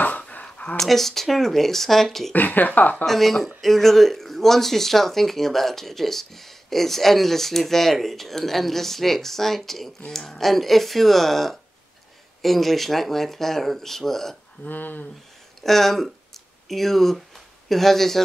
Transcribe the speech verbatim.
It's terribly exciting. Yeah. I mean, once you start thinking about it, it's it's endlessly varied and endlessly exciting. Yeah. And if you are English like my parents were, mm. um, you you have this